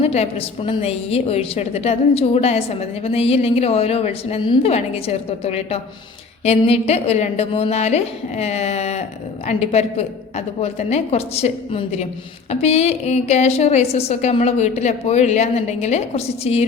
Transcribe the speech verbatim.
മൂന്ന് table spoon നെയ്യ് ഒഴിച്ചെടുത്തിട്ട് അതൊന്ന് ചൂടായ സമയത്ത് ഇപ്പോൾ നെയ്യില്ലെങ്കിൽ ഓയിലോ വെളിച്ചെണ്ണ എന്ത് വേണമെങ്കിൽ ചേർത്ത് കൊടുത്തോളൂ കേട്ടോ. എന്നിട്ട് ഒരു രണ്ട് മൂന്നാല് അണ്ടിപ്പരിപ്പ് അതുപോലെ തന്നെ കുറച്ച് മുന്തിരിയും. അപ്പോൾ ഈ കാഷ്യൂ റൈസസൊക്കെ നമ്മളെ വീട്ടിൽ എപ്പോഴും ഇല്ല എന്നുണ്ടെങ്കിൽ കുറച്ച് ചീര